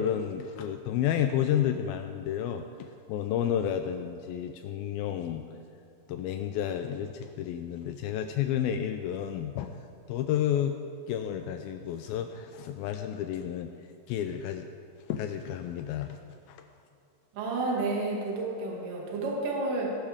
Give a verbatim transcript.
그런 그 동양의 고전들이 많은데요. 뭐 논어라든지 중용, 또 맹자 이런 책들이 있는데 제가 최근에 읽은 도덕경을 가지고서 말씀드리는 기회를 가지, 가질까 합니다. 아, 네, 도덕경이요. 도덕경을